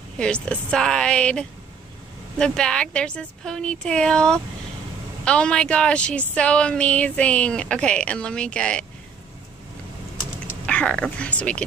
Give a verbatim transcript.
Here's the side. The back, there's his ponytail. Oh my gosh, he's so amazing. Okay, and let me get her so we can